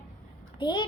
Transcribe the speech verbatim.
They